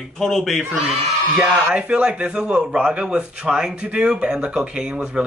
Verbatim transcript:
Total babe for me. Yeah, I feel like this is what Raga was trying to do, and the cocaine was really